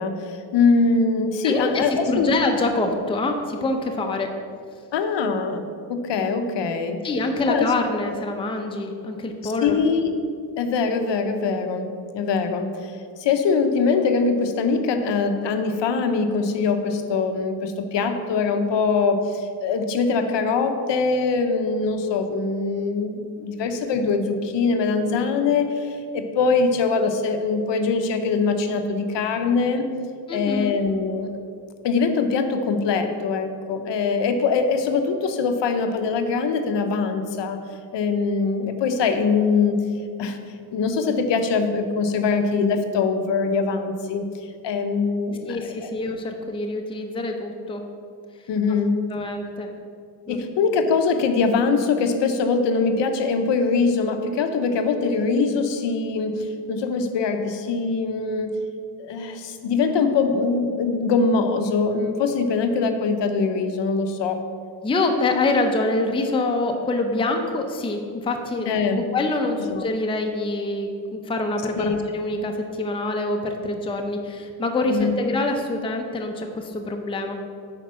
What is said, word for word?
Mhmm, sì, a E se il adesso surgelà già cotto, ah, si può anche fare. Ah, okay, okay. Sì, anche la Guarda s carne se la mangi, anche il pollo. Sì, è vero, è vero, è vero, è vero. Sì, adesso ultimamente che anche questa amica, ehm, anni fa mi consigliò questo mhmm, questo piatto, era un po' ehm, ci metteva carote, mhmm, non so, mhmm, diverse verdure, zucchine, melanzane e poi diceva: "Guarda se mhmm, puoi aggiungerci anche del macinato di carne", Mh-mh. ehm, e diventa un piatto completo, ecco. E e po e e soprattutto se lo fai in una padella grande te ne avanza. Ehm, e poi sai, mhmm, non so se a te piace, ehm, conservare anche i leftover, gli avanzi. Ehm, ma Sì, sì, sì, io cerco di riutilizzare tutto. Mh-mh. Assolutamente. Sì, Mh. l'unica cosa che di avanzo che spesso a volte non mi piace è un po' il riso, ma più che altro perché a volte il riso si non so come spiegarti, si mhmm, ehm, s diventa un po', mhmm, gommoso. Mhmm, forse dipende anche dalla qualità del riso, non lo so. Io eh, hai ragione, il riso quello bianco sì, infatti con Eh, quello non esa suggerirei di, mhmm, fare una Sì. preparazione unica settimanale o per tre giorni, ma con riso Mh. integrale assolutamente non c'è questo problema.